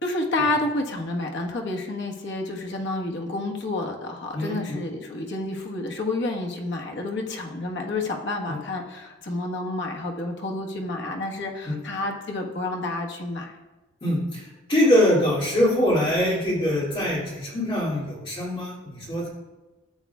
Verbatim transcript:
就是大家都会抢着买单，特别是那些就是相当于已经工作了的哈，真的是嗯嗯。属于经济富裕的，是会愿意去买的，都是抢着买，都是想办法嗯。看怎么能买哈，比如说偷偷去买啊，但是嗯。他基本不让大家去买。嗯，这个老师后来这个在职称上有升吗？你说